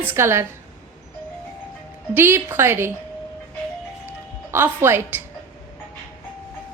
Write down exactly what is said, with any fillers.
colour, deep খয়েরি, off white,